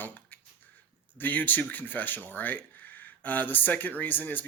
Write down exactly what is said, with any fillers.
the YouTube confessional, right? Uh, the second reason is